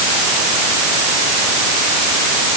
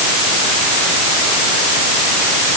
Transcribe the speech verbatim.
(no speech)